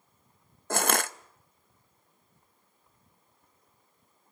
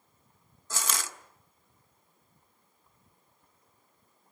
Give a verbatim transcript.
(no speech)